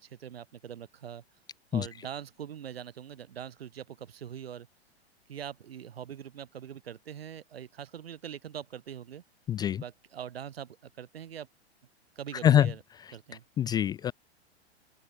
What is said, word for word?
क्षेत्र में आपने कदम रखा और जी। डांस को भी मैं जानना चाहूँगा ड डांस की रुचि आपको कब से हुई और कि आप ये हॉबी के रूप में आप कभी-कभी करते हैं? अ, ख़ासकर तो मुझे लगता है लेखन तो आप करते ही होंगे। जी। बाक और डांस आप करते हैं कि आप कभी-कभी रेयर करते हैं? जी। अ